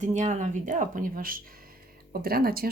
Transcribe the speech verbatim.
dnia na wideo, ponieważ od rana ciężko